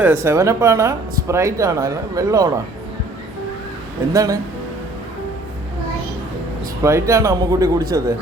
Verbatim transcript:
Seven up ആണോ sprite ആണോ അല്ല വെള്ളമാണോ എന്താണ്? സ്പ്രൈറ്റ് ആണോ അമ്മക്കുട്ടി കുടിച്ചത്?